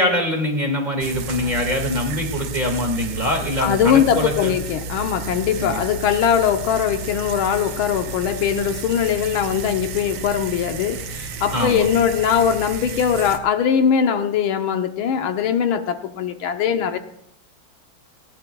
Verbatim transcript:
நீங்க என்ன மாதிரி இது பண்ணீங்க? யாரையாவது நம்பி கொடுத்து ஏமாந்தீங்களா? இல்ல அதுவும் தப்பு பண்ணியிருக்கேன். ஆமா கண்டிப்பா. அது கல்லாவில் உட்கார வைக்கணும்னு ஒரு ஆள் உட்கார வைப்போம்ல. இப்போ என்னோட சூழ்நிலைகள் நான் வந்து அங்கே போய் உட்கார முடியாது. அப்போ என்னோட நான் ஒரு நம்பிக்கை ஒரு அதுலேயுமே நான் வந்து ஏமாந்துட்டேன். அதுலேயுமே நான் தப்பு பண்ணிட்டேன். அதே நிறைய